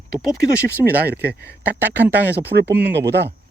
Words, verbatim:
또 뽑기도 쉽습니다. 이렇게 딱딱한 땅에서 풀을 뽑는 것보다